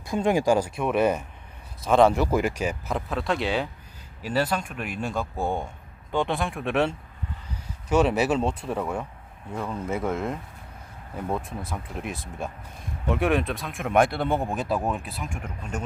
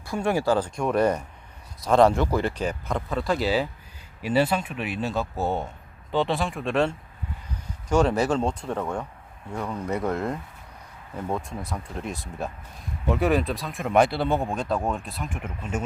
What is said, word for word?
품종에 따라서 겨울에 잘 안 죽고 이렇게 파릇파릇하게 있는 상추들이 있는 것 같고, 또 어떤 상추들은 겨울에 맥을 못 추더라고요. 이런 맥을 못 추는 상추들이 있습니다. 올겨울에는 좀 상추를 많이 뜯어 먹어 보겠다고 이렇게 상추들을 군데군데